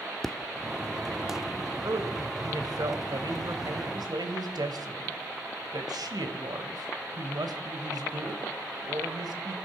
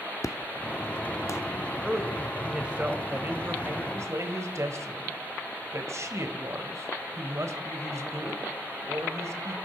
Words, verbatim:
Early, he had felt only before it was laid his destiny that she it was who must be his lord or his equal.